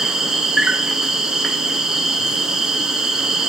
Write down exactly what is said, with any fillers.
(no speech)